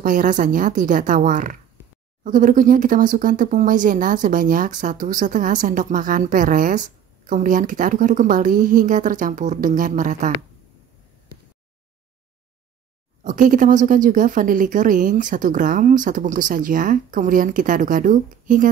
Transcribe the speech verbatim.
supaya rasanya tidak tawar. Oke, berikutnya kita masukkan tepung maizena sebanyak satu setengah sendok makan peres. Kemudian kita aduk-aduk kembali hingga tercampur dengan merata. Oke, kita masukkan juga vanili kering satu gram, satu bungkus saja. Kemudian kita aduk-aduk hingga